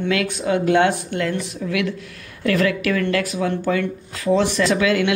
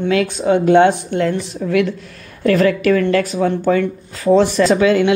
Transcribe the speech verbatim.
makes a glass lens with refractive index one point four seven appear in a